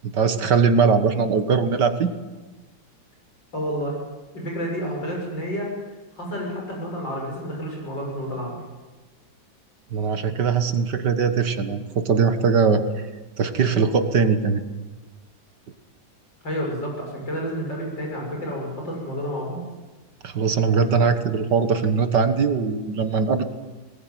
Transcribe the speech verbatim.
انت عايز تخلي الملعب واحنا نأجره ونلعب فيه؟ اه والله، الفكره دي ما اعتقدش ان هي حصلت حتى في الوطن العربي، لسه ما دخلوش الموضوع ده في الوطن العربي. ما انا عشان كده حاسس ان الفكرة دي هتفشل، يعني الخطة دي محتاجة تفكير في لقاء تاني كمان. ايوه بالظبط، عشان كده لازم نتقابل تاني على فكره ونخطط الموضوع ده مع بعض. خلاص، انا بجد انا هكتب الحوار ده في النوت عندي ولما نقابل